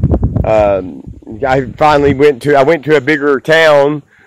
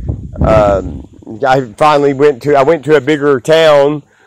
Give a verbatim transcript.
Um, I finally went to, I went to a bigger town